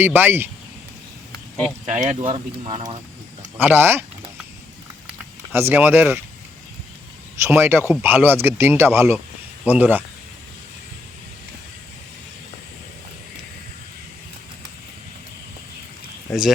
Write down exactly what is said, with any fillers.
Bayi. Eh, saya dua orang bikin mana-mana. Ada? আজকে আমাদের সময়টা খুব ভালো, আজকের দিনটা ভালো বন্ধুরা। এই যে